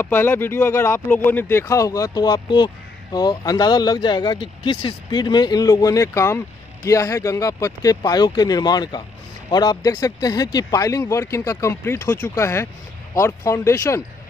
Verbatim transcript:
पहला वीडियो अगर आप लोगों ने देखा होगा तो आपको अंदाज़ा लग जाएगा कि किस स्पीड में इन लोगों ने काम किया है गंगा पथ के पायों के निर्माण का। और आप देख सकते हैं कि पाइलिंग वर्क इनका कंप्लीट हो चुका है और फाउंडेशन